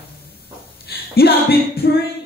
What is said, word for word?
You have been praying.